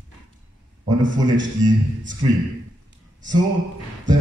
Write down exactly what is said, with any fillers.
on a full H D screen. So